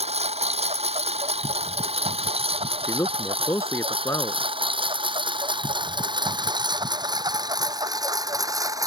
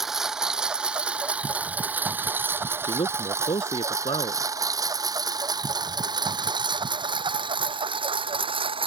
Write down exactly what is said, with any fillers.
If you look more closely at the flowers,